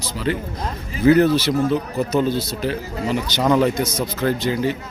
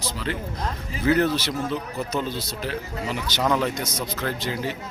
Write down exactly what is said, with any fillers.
మరి వీడియో చూసే ముందు కొత్త వాళ్ళు చూస్తుంటే మన ఛానల్ అయితే సబ్స్క్రైబ్ చేయండి.